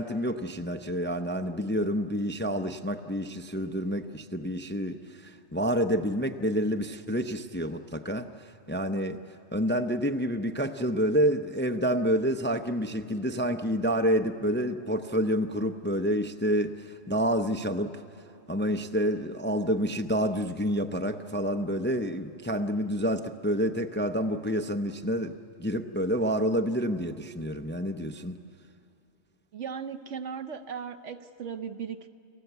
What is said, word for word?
Yok işin açığı yani hani biliyorum bir işe alışmak, bir işi sürdürmek, işte bir işi var edebilmek belirli bir süreç istiyor mutlaka. Yani önden dediğim gibi birkaç yıl böyle evden böyle sakin bir şekilde sanki idare edip böyle portfolyomu kurup böyle işte daha az iş alıp ama işte aldığım işi daha düzgün yaparak falan böyle kendimi düzeltip böyle tekrardan bu piyasanın içine girip böyle var olabilirim diye düşünüyorum. Yani ne diyorsun? Yani kenarda eğer ekstra bir birikim